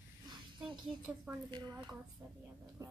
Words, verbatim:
I think he took one of the Legos that we have.